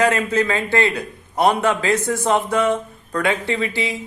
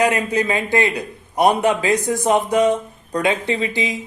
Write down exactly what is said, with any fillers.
are implemented on the basis of the productivity